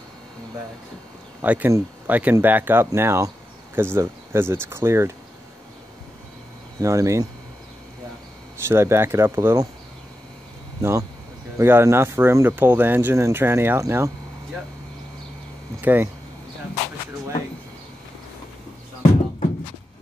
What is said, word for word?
Back. I can I can back up now because the because it's cleared. You know what I mean? Yeah. Should I back it up a little? No. Okay. We got enough room to pull the engine and tranny out now? Yep. Okay. You have to push it away.